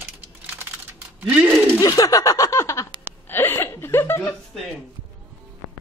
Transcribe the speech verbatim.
Disgusting.